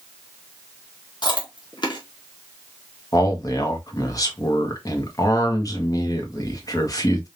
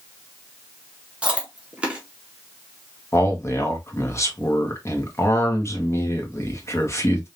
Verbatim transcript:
All the alchemists were in arms immediately to refute